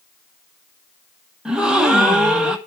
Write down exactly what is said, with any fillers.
(no speech)